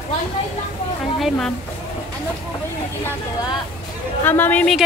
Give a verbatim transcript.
One line lang po. Hi, hi ma'am. Ano po ba yung ginagawa? Ah, mamimigay